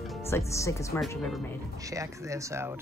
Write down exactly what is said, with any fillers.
It's like the sickest merch I've ever made. Check this out.